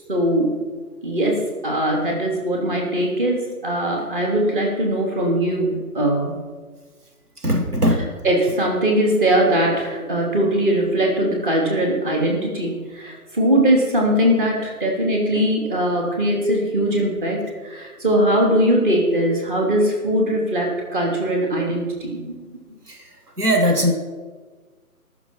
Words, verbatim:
So, yes, uh, that is what my take is. Uh, I would like to know from you, uh, if something is there that uh, totally reflect on the culture and identity. Food is something that definitely uh, creates a huge impact. So, how do you take this? How does food reflect culture and identity? Yeah, that's